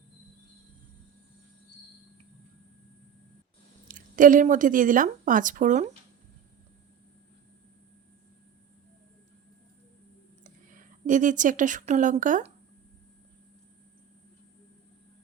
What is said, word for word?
তেলের মধ্যে দিয়ে দিলাম পাঁচ ফোড়ন, দিয়ে দিচ্ছি একটা শুকনো লঙ্কা,